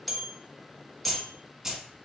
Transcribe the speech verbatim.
(no speech)